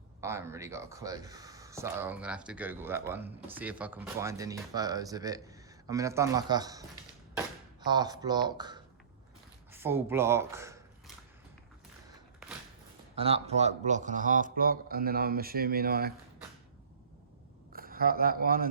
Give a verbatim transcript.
I haven't really got a clue. So I'm gonna have to Google that one and see if I can find any photos of it. I mean, I've done like a half block, full block, an upright block and a half block, and then I'm assuming I cut that one and